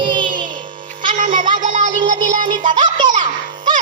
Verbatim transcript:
खानानं राजाला लिंग दिलं आणि जगा केला.